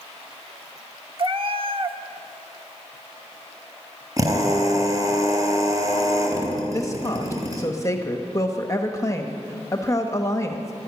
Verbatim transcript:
This spot, so sacred, will forever claim a proud alliance